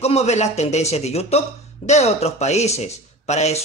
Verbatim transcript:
cómo ven las tendencias de YouTube de otros países. Para eso